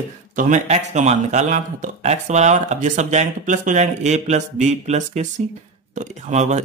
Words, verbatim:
तो हमें x का मान निकालना था, तो x बराबर, अब ये सब जाएंगे तो प्लस को जाएंगे, a प्लस बी प्लस के सी, तो हमारे पास